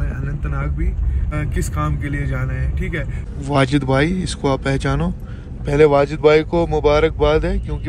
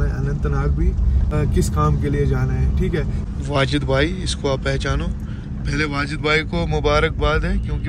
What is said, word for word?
अनंतनाग भी आ, किस काम के लिए जाना है, ठीक है। वाजिद भाई, इसको आप पहचानो। पहले वाजिद भाई को मुबारकबाद है क्योंकि